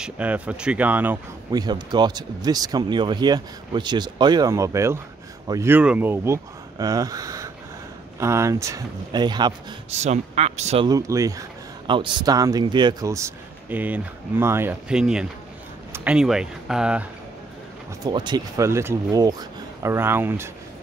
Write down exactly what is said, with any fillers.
Uh, for Trigano, we have got this company over here, which is Euromobile or Euromobile, uh, and they have some absolutely outstanding vehicles in my opinion. Anyway, uh, I thought I'd take you for a little walk around